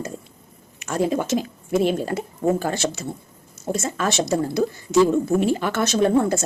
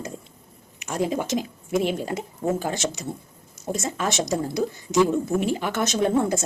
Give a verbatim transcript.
ఉంటుంది. ఆది అంటే వాక్యమే, వేరే ఏం లేదు, అంటే ఓంకార శబ్దము. ఓకే సార్, ఆ శబ్దమునందు దేవుడు భూమిని ఆకాశములను అంటారు.